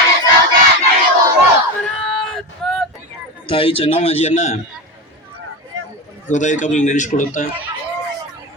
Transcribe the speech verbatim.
ತಾಯಿ ಚೆನ್ನಮ್ಮಾಜಿಯನ್ನ ಹೃದಯ ಕಮಲ ನೆನೆಸಿಕೊಳ್ಳುತ್ತಾ